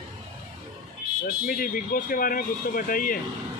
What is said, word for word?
रश्मि जी, big boss के बारे में कुछ तो बताइए।